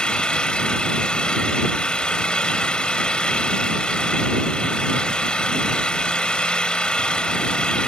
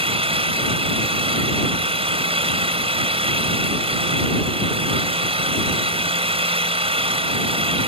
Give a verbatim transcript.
(no speech)